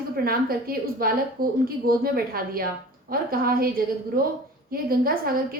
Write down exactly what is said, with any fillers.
को प्रणाम करके उस बालक को उनकी गोद में बैठा दिया और कहा, हे जगत गुरु, यह गंगा सागर के